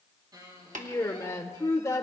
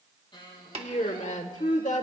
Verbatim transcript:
Here, man, through that